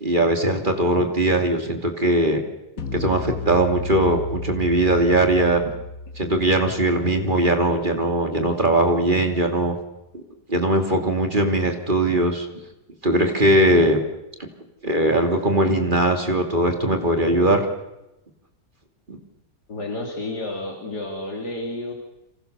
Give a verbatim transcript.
y a veces hasta todos los días, y yo siento que, que eso me ha afectado mucho, mucho en mi vida diaria. Siento que ya no soy el mismo, ya no, ya no, ya no trabajo bien, ya no, ya no me enfoco mucho en mis estudios. ¿Tú crees que eh, algo como el gimnasio, todo esto me podría ayudar? Bueno, sí, yo, yo he leído